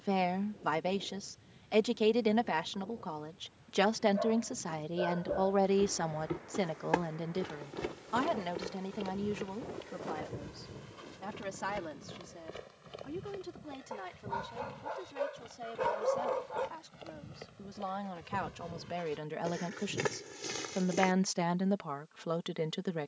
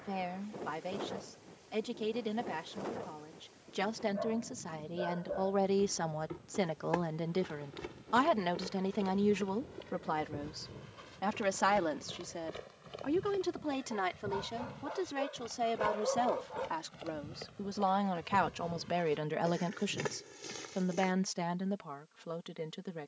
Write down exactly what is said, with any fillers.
Fair, vivacious, educated in a fashionable college, just entering society, and already somewhat cynical and indifferent. "I hadn't noticed anything unusual," replied Rose. After a silence, she said, "Are you going to the play tonight, Felicia? What does Rachel say about herself?" asked Rose, who was lying on a couch almost buried under elegant cushions. From the bandstand in the park floated into the